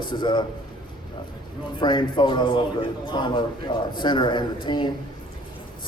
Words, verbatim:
This is a framed photo of the trauma uh, center and the team.